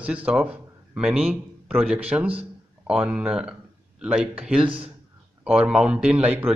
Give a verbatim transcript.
consists of many projections on uh, like hills or mountain like projections